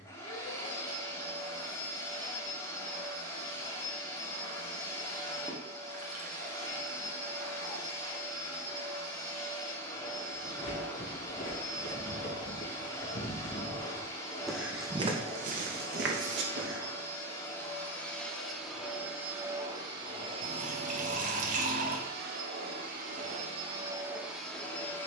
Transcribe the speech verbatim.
(no speech)